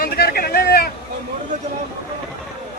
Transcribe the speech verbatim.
ਬੰਦ ਕਰਕੇ ਲੰਘੇ ਆ ਮੋੜ ਤੇ ਚਲਾਓ।